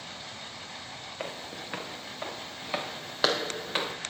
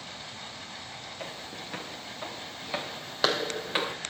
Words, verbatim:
(no speech)